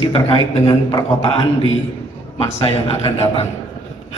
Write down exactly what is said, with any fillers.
terkait dengan perkotaan di masa yang akan datang.